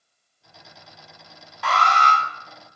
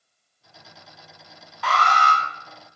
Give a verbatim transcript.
(no speech)